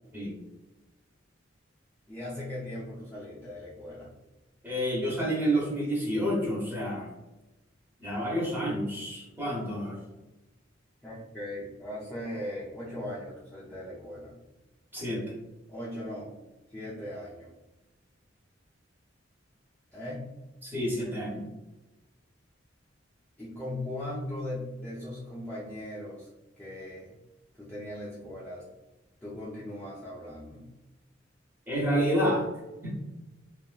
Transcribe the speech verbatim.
Sí. ¿Y hace qué tiempo tú saliste de la escuela? Eh, yo salí en el dos mil dieciocho, o sea, ya varios años. ¿Cuánto? Ok, hace ocho años tú saliste de la escuela. Siete. Ocho no, siete años. ¿Eh? Sí, siete años. ¿Y con cuántos de, de esos compañeros que tú tenías en la escuela tú continúas hablando? En realidad,